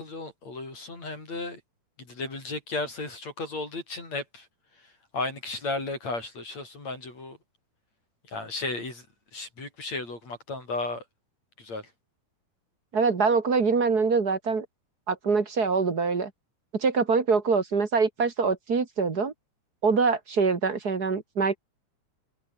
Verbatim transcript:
oluyorsun hem de gidilebilecek yer sayısı çok az olduğu için hep aynı kişilerle karşılaşıyorsun. Bence bu yani şey iz- büyük bir şehirde okumaktan daha güzel. Evet, ben okula girmeden önce zaten aklımdaki şey oldu böyle. İçe kapanık bir okul olsun. Mesela ilk başta ODTÜ'yü istiyordum. O da şehirden şeyden mer-